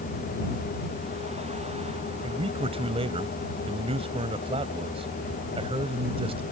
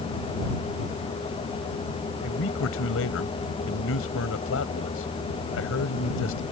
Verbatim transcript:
A week or two later, in New Smyrna flatwoods, I heard in the distance